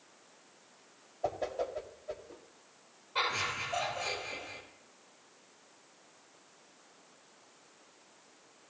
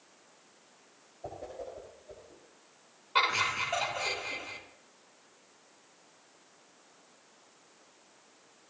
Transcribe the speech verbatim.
(no speech)